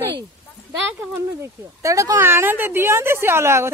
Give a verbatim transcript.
देख देखियो तेरे को आने दियो से अलग